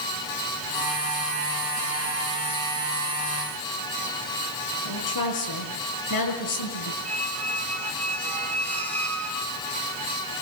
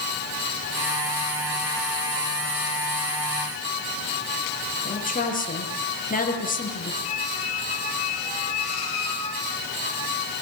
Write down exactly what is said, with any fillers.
I'll try, sir. Now that there's something to